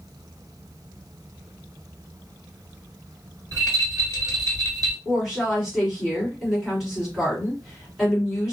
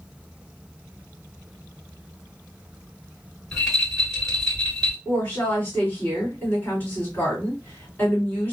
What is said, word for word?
Or shall I stay here in the Countess's garden and amuse